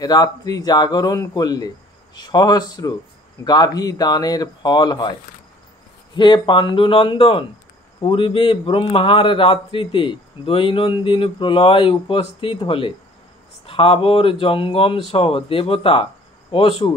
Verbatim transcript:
রাত্রি জাগরণ করলে সহস্র গাভী দানের ফল হয়। হে পাণ্ডুনন্দন, পূর্বে ব্রহ্মার রাত্রিতে দৈনন্দিন প্রলয় উপস্থিত হলে স্থাবর জঙ্গম সহ দেবতা, অসুর